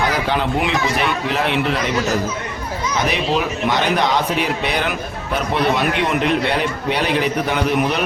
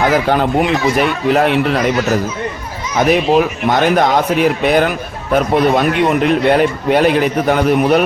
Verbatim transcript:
அதற்கான பூமி பூஜை விழா இன்று நடைபெற்றது. அதேபோல் மறைந்த ஆசிரியர் பேரன் தற்போது வங்கி ஒன்றில் வேலை வேலை கிடைத்து தனது முதல்